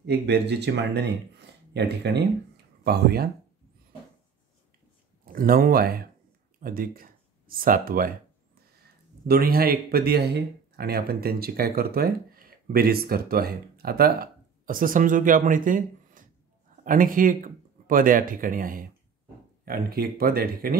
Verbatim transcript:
एक बेरजेची मांडणी या ठिकाणी पाहूया। नऊ वाय अधिक सात वाय दोन्ही ह्या एकपदी आहे आणि आपण त्यांची काय करतोय, बेरीज करतो आहे। आता असं समजू की आपण इथे आणखी एक पद या ठिकाणी आहे, आणखी एक पद या ठिकाणी